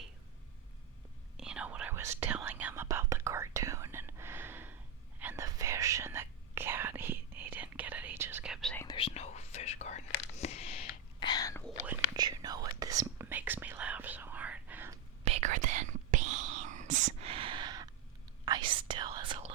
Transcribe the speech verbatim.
you know, what I was telling him about the cartoon and and the fish and the cat, he, he didn't get it. He just kept saying there's no fish garden. And wouldn't you know it, this makes me laugh so hard. Bigger than beans. I still, as a